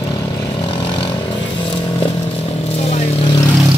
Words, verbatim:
(no speech)